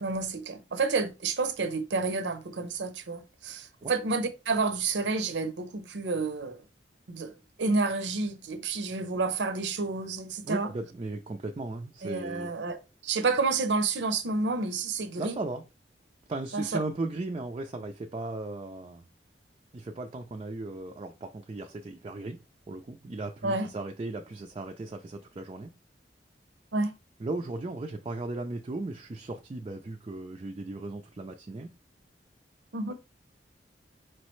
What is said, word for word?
Non, non, c'est clair. En fait, il y a je pense qu'il y a des périodes un peu comme ça, tu vois? En Ouais. fait, moi, dès que je vais avoir du soleil, je vais être beaucoup plus, heu, d énergique et puis je vais vouloir faire des choses et Oui, cetera complète mais complètement, hein, et c'est heu, ouais. Je sais pas comment c'est dans le sud en ce moment, mais ici, c'est Là, ça gris. va. Enfin, Ah c'est c'est ça un peu gris, mais en vrai, ça va. Il fait pas, heu, il fait pas le temps qu'on a eu, heu alors par contre, hier, c'était hyper gris, pour le coup. Il a plu, ça Ouais. s'est arrêté, il a plu, ça s'est arrêté, ça a fait ça toute la journée. Ouais. Là, aujourd'hui, en vrai, j'ai pas regardé la météo, mais je suis sorti, bah, vu que j'ai eu des livraisons toute la matinée. Mmh mh.